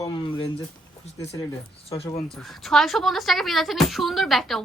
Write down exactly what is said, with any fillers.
কম রেঞ্জে খুঁজতেছেন এটা ছয়শো পঞ্চাশ ছয়শো পঞ্চাশ টাকা পেয়ে যাচ্ছেন এই সুন্দর ব্যাগটা।